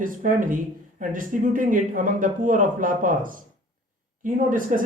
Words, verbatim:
his family and distributing it among the poor of La Paz. Quino discusses